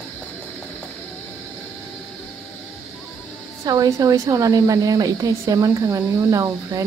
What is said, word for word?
सावै सावै सावनानै माने आंना इथा एसे मोनखांनायनि उनाव ओमफ्राय